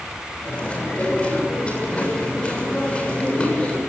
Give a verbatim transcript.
(no speech)